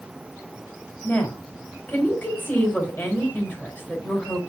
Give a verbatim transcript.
Now, can you conceive of any interest that your hope